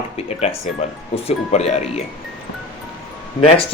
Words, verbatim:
Taxable, उससे ऊपर जा रही है। नेक्स्ट